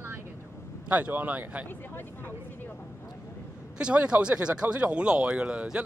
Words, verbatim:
online 嘅做。係做 online 嘅，係。幾時開始構思呢個品牌？幾時開始構思？其實構思咗好耐㗎啦，一